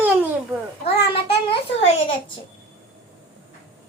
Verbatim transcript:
নিয়ে নিব। এখন আমাদের নষ্ট হয়ে যাচ্ছে।